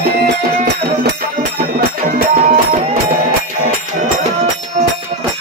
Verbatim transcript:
(no speech)